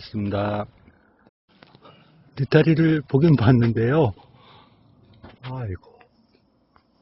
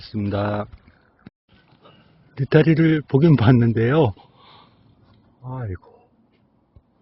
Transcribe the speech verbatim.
있습니다. 느타리를 보긴 봤는데요. 아이고.